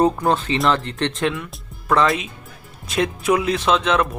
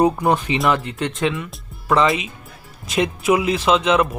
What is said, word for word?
রুগ্ন সিনহা জিতেছেন প্রায় ছেচল্লিশ হাজার